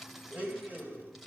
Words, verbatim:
Thank you.